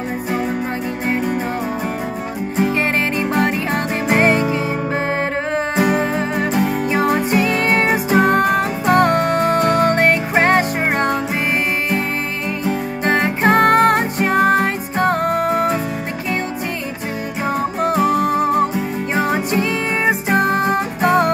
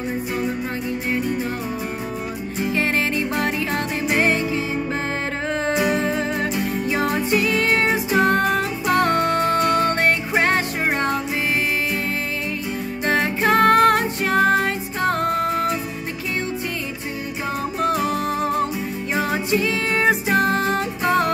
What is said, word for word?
Tears